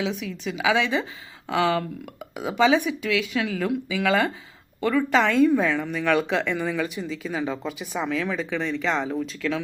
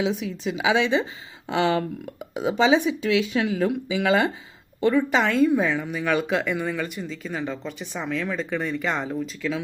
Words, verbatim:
Seeds ഉണ്ട്. അതായത് പല സിറ്റുവേഷനിലും നിങ്ങൾ ഒരു ടൈം വേണം നിങ്ങൾക്ക് എന്ന് നിങ്ങൾ ചിന്തിക്കുന്നുണ്ടോ? കുറച്ച് സമയം എടുക്കണം, എനിക്ക് ആലോചിക്കണം